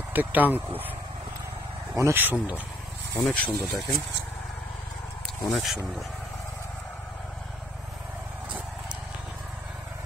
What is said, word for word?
প্রত্যেকটা আঙ্কুর অনেক সুন্দর, অনেক সুন্দর, দেখেন অনেক সুন্দর।